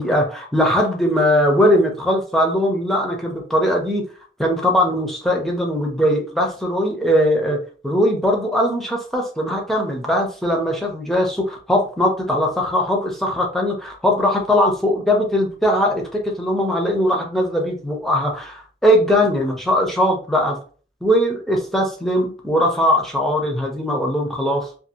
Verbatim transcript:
لحد ما ورمت خالص، فقال لهم لا انا كان بالطريقه دي. كان طبعا مستاء جدا ومتضايق، بس روي آه آه، روي برضو قال مش هستسلم هكمل. بس لما شاف جاسو هوب نطت على صخره، هوب الصخره الثانيه هوب راحت طالعه لفوق، جابت البتاع التيكت اللي هم معلقينه وراحت نازله بيه في بقها. اتجنن شا- شاط بقى واستسلم ورفع شعار الهزيمه وقال لهم خلاص